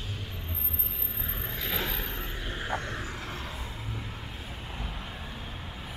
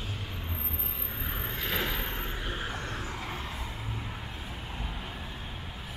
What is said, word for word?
(no speech)